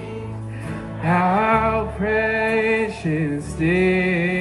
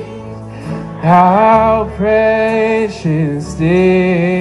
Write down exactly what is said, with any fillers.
How precious is